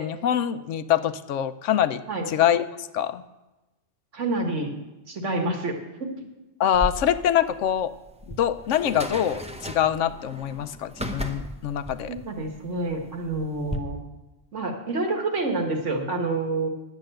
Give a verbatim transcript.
日本にいた時とかなりはい。違いますか？かなり違います。ああ、それってなんかこう、ど何がどう違うなって思いますか？自分の中で。なんかですね、あの、まあ、いろいろ不便なんですよ。あの